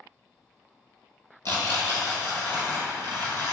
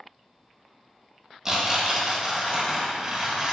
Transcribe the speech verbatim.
(no speech)